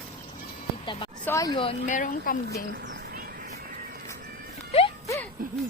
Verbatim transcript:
So ayun, merong kambing.